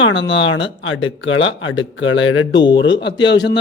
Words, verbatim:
കാണുന്നതാണ് അടുക്കള. അടുക്കളയുടെ ഡോറ് അത്യാവശ്യം